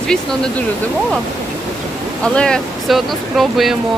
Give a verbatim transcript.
Звісно, не дуже зимова, але все одно спробуємо